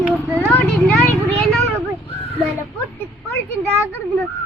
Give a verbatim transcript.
Road in Naguri and all of it. But a foot is polished in the other.